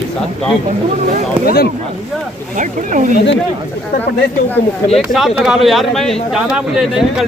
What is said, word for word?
उत्तर प्रदेश के उप मुख्यमंत्री एक साथ लगा लो यार, मैं जाना मुझे नहीं निकल